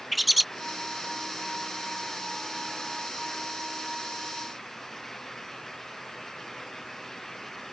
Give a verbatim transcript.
(no speech)